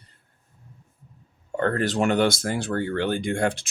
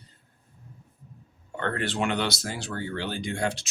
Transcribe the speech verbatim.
Art is one of those things where you really do have to